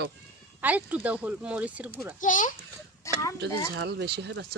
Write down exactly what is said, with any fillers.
আর একটু দাও হল মরিচের গুঁড়া যদি ঝাল বেশি হয় বাচ্চা